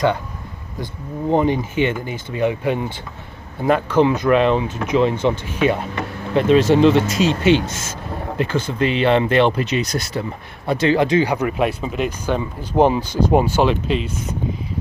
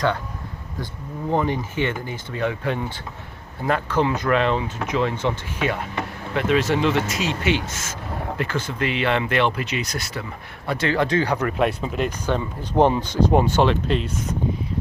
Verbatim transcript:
there's one in here that needs to be opened, and that comes round and joins onto here. But there is another T-piece because of the um, the L P G system. I do I do have a replacement, but it's um, it's one it's one solid piece.